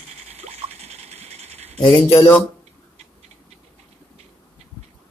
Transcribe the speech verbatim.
വേഗം ചൊല്ലോ.